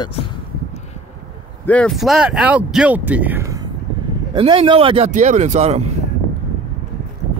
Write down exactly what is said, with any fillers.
They're flat out guilty. And they know I got the evidence on them.